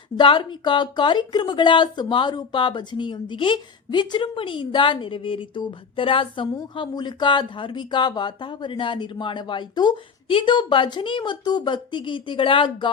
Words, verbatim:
ಧಾರ್ಮಿಕ ಕಾರ್ಯಕ್ರಮಗಳ ಸಮಾರೋಪ ಭಜನೆಯೊಂದಿಗೆ ವಿಜೃಂಭಣೆಯಿಂದ ನೆರವೇರಿತು. ಭಕ್ತರ ಸಮೂಹ ಮೂಲಕ ಧಾರ್ಮಿಕ ವಾತಾವರಣ ನಿರ್ಮಾಣವಾಯಿತು. ಇಂದು ಭಜನೆ ಮತ್ತು ಭಕ್ತಿಗೀತೆಗಳ